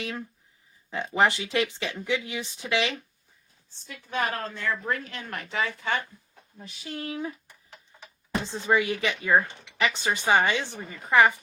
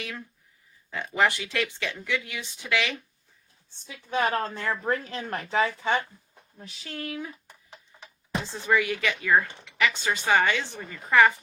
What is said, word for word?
That washi tape's getting good use today. Stick that on there. Bring in my die cut machine. This is where you get your exercise when you're crafting.